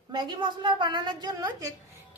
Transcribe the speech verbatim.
Maggi মশলা বানানোর জন্য যে